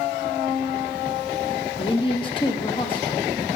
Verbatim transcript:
Maybe it's too rough.